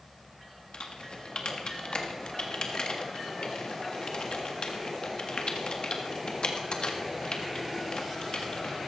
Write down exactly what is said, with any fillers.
(no speech)